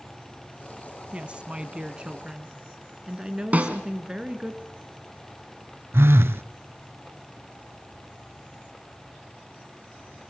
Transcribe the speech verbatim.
Yes, my dear children. And I know something very good.